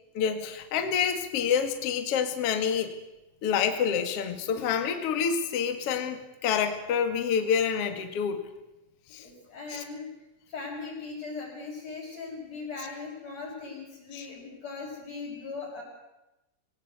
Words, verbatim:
Yes, and their experience teach us many life lessons. So family truly shapes and character, behavior, and attitude. And family teaches appreciation. We value small things we because we grow